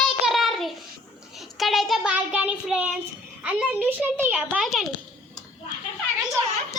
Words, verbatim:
ఇక్కడైతే balcony friends, అందరు చూసినట్టే బాల్కనీ.